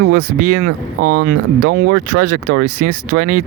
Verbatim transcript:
was being on downward trajectory since twenty